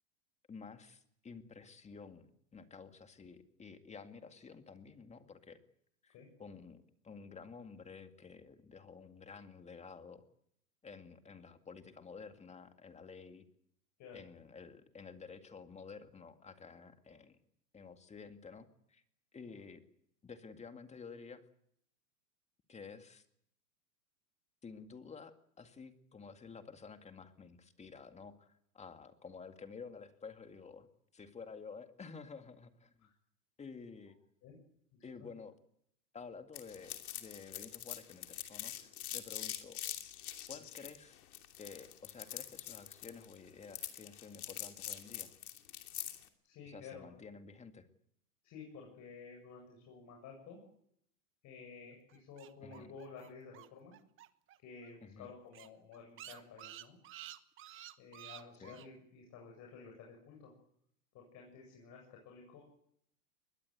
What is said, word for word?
más impresión me causa así y, y admiración también, ¿no? Porque Sí, un, un gran hombre que dejó un gran legado en, en la política moderna, en la ley, claro. en el, en el derecho moderno acá en, en Occidente, ¿no? Y definitivamente yo diría que es sin duda así como decir la persona que más me inspira, ¿no? Ah, como el que miro en el espejo y digo, si fuera yo, ¿eh? Y, ¿Eh? y Interesante. bueno, hablando de, de Benito Juárez, que me interesó, ¿no? Te pregunto, ¿cuál crees que, o sea, crees que sus acciones o ideas siguen siendo importantes hoy en día? O Sí, sea, se claro. mantienen vigentes. Sí, porque durante su mandato eh, hizo, Ujú, promulgó las leyes de reforma que buscaron ujú, como modernizar el país, ¿no? Eh, asociar sí, y, y establecer la libertad de culto, porque antes si no eras católico